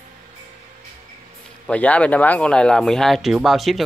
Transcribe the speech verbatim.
Và giá bên em bán con này là mười hai triệu bao ship cho